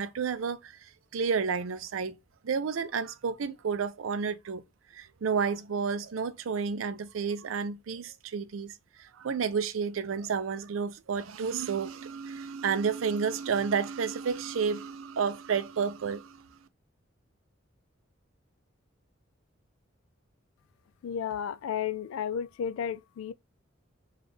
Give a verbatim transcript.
had to have a clear line of sight. There was an unspoken code of honor too. No ice balls, no throwing at the face, and peace treaties were negotiated when someone's gloves got too soaked and their fingers turned that specific shape of red purple. Yeah, and I would say that we